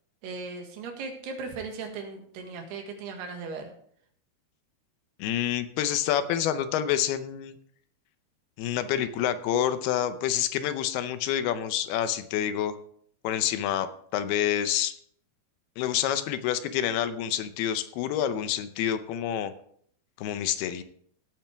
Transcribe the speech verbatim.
eh, sino que qué preferencias ten- tenías, qué, qué tenías ganas de ver. Mm, pues estaba pensando tal vez en una película corta, pues es que me gustan mucho, digamos, así te digo, por encima, tal vez me gustan las películas que tienen algún sentido oscuro, algún sentido como, como misterio.